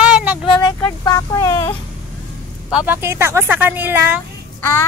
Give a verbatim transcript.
Nagre-record pa ako eh. Papakita ko sa kanila. Ah.